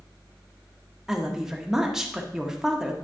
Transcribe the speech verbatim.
I love you very much, but your father